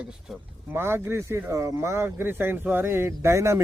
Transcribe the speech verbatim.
మా agri seed మా agri science వారి డైనామిక్